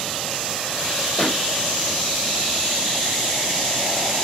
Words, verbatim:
(no speech)